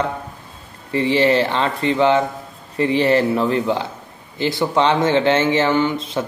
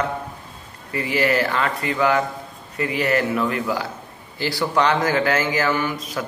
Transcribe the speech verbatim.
फिर ये है आठवीं बार, फिर ये है नौवीं बार। एक सौ पाँच में से घटाएंगे हम